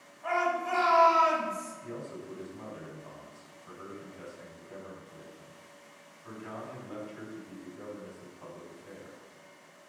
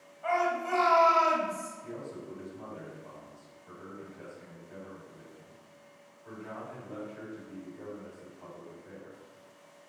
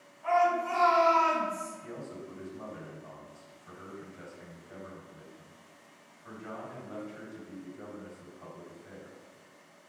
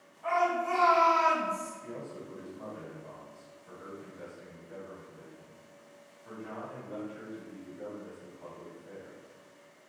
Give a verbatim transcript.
Advance! He also put his mother in bonds for her contesting the government relation, for John had left her to be the governess of public affairs.